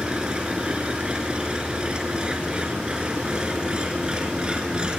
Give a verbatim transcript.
(no speech)